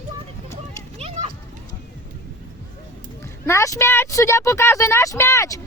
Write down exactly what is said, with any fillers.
Наш м'яч, суддя показує, наш м'яч!